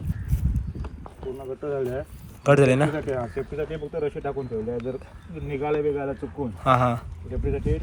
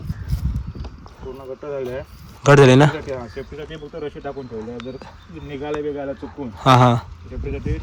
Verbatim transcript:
पूर्ण घट्ट झाले आहे. घट झाले ना. सेफ्टीसाठी फक्त रशी टाकून ठेवले. जर निघाले वेगायला चुकून हा हा सेफ्टीसाठी